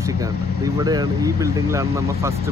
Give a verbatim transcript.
ഇവിടെയാണ് ഈ ബിൽഡിങ്ങിലാണ് നമ്മൾ ഫസ്റ്റ്